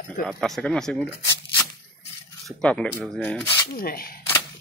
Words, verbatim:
Atasnya kan masih muda. Suka ngeliat biasanya.